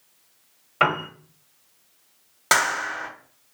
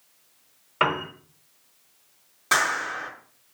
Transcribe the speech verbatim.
(no speech)